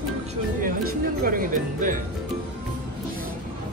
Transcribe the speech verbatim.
한 십 년가량이 됐는데